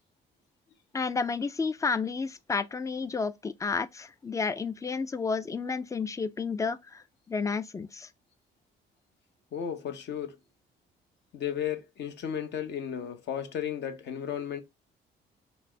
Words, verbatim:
And the Medici family's patronage of the arts, their influence was immense in shaping the Renaissance. Oh, for sure. They were instrumental in uh, fostering that environment